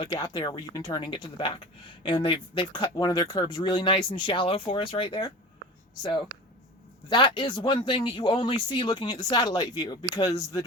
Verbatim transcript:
a gap there where you can turn and get to the back. And they've they've cut one of their curbs really nice and shallow for us right there. So that is one thing that you only see looking at the satellite view, because the